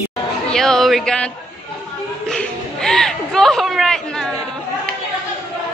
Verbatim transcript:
Yo, we're gonna go home right now.